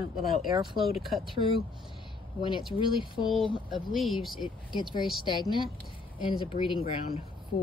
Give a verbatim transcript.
allow airflow to cut through. When it's really full of leaves, it gets very stagnant and is a breeding ground